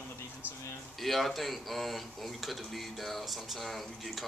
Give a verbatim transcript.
on the defensive end? Yeah, I think um, when we cut the lead down, sometimes we get caught.